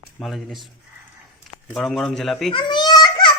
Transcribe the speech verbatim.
ভালো জিনিস, গরম গরম জিলাপি।